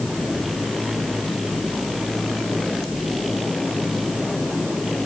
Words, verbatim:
(no speech)